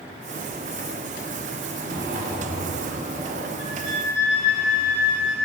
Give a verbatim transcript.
(no speech)